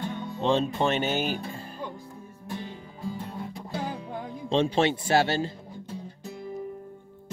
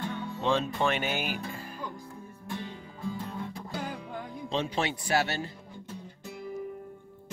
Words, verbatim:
one point eight, one point seven.